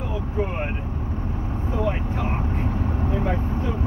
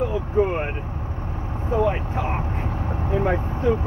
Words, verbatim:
so good. So I talk in my super